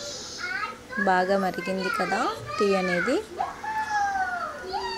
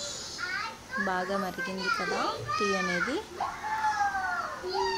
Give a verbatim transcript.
బాగా మరిగింది కదా టీ అనేది.